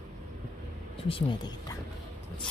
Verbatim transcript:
조심해야 되겠다.